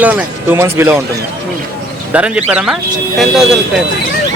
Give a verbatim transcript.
Two months below ఉంటుంది. ధర చెప్పారన్నా? Ten thousand